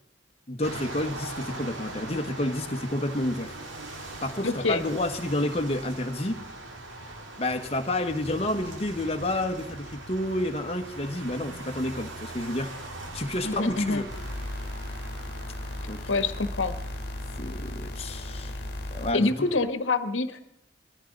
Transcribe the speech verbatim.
D'autres écoles disent que c'est complètement interdit, d'autres écoles disent que c'est complètement ouvert. Par contre, okay. tu n'as pas le droit, si tu es dans l'école interdit, bah, tu vas pas aller te dire non, mais l'idée de là-bas, de faire des cryptos, il y en a un qui l'a dit, bah non, c'est pas ton école, tu vois ce que je veux dire. Tu pioches pas où tu veux. Donc, ouais, je comprends. Ouais, et du coup, ton libre arbitre,